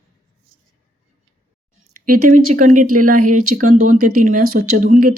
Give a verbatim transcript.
इथे मी चिकन घेतलेलं आहे. चिकन दोन ते तीन वेळा स्वच्छ धुवून घेतलं.